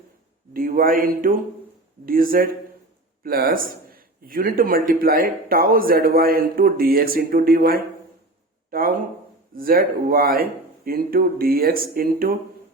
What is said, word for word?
dy into dz plus you need to multiply tau zy into dx into dy, tau zy into dx into